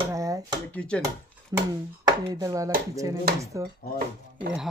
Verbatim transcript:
है, ये किचन है। हम्म ये इधर वाला किचन है दोस्तों। ये